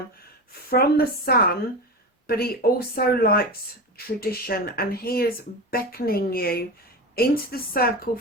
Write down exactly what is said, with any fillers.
from the sun, but he also likes tradition, and he is beckoning you into the circle